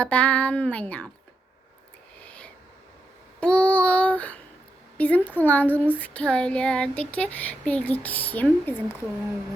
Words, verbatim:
Ben Manav. Bu bizim kullandığımız hikayelerdeki bilgi kişiyim. Bizim kullandığımız